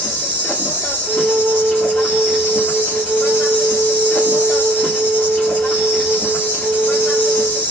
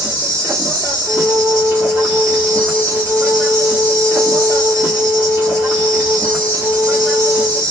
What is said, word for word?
(no speech)